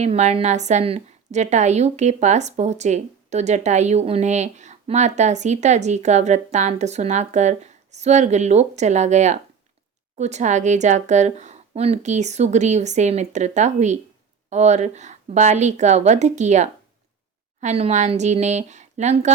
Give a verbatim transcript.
मरणासन जटायु के पास पहुँचे तो जटायु उन्हें माता सीता जी का वृत्तांत सुनाकर स्वर्गलोक चला गया। कुछ आगे जाकर उनकी सुग्रीव से मित्रता हुई और बाली का वध किया। हनुमान जी ने लंका